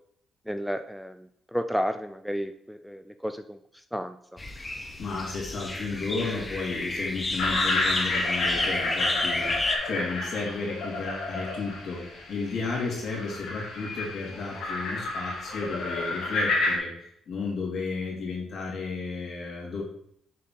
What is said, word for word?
nel, ehm, protrarre magari que ehm, le cose con costanza. Ma se salti un giorno poi semplicemente riprendere da quando eri te alla fine, cioè non serve recuperare tutto. Il diario serve soprattutto per darti uno spazio dove riflettere, non dove diventare do